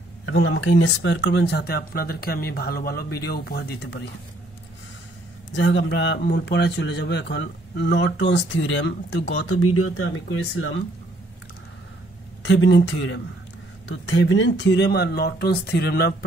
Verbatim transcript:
এবং আমাকে ইন্সপায়ার করবেন যাতে আপনাদেরকে আমি ভালো ভালো ভিডিও উপহার দিতে পারি। যাই হোক, আমরা মূল পড়ায় চলে যাব এখন। নর্টনস থিওরেম। তো গত ভিডিওতে আমি করেছিলাম থেভেনিন থিওরেম। তো থেভেনিন থিওরেম আর নর্টনস থিওরেম না